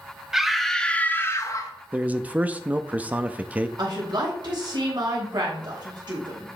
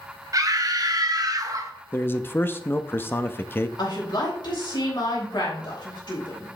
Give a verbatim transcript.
There is at first no personification. I should like to see my granddaughter do them.